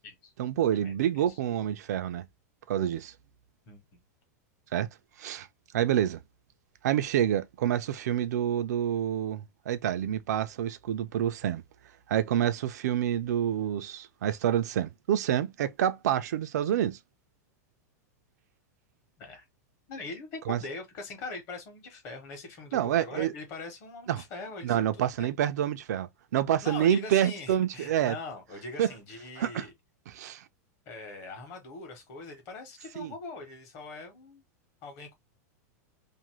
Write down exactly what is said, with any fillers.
Isso. Então, pô, ele É, brigou isso. com o Homem de Ferro, né? Por causa disso, Uhum. certo? Aí, beleza. Aí me chega, começa o filme do, do... Aí tá, ele me passa o escudo pro Sam. Aí começa o filme dos... A história do Sam. O Sam é capacho dos Estados Unidos. É. Cara, ele não tem Começa... poder, eu fico assim, cara, ele parece um Homem de Ferro. Nesse filme do Não, é... agora, ele... ele parece um Homem Não, de Ferro. Ele não, não tudo... passa nem perto do Homem de Ferro. Não passa não, nem perto assim... do Homem de Ferro. É. Não, eu digo assim, de... É, armadura, as coisas, ele parece tipo Sim. um robô. Ele só é um... alguém